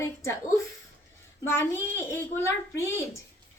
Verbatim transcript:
একটা উফ মানে এইগুলার প্রিন্ট